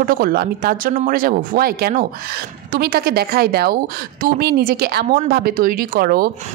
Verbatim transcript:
ছোট করলো, আমি তার জন্য মরে যাব? হোয়াই, কেন? তুমি তাকে দেখাই দাও, তুমি নিজেকে এমনভাবে তৈরি করো